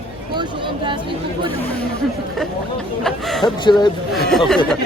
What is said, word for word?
Hep bir şeyler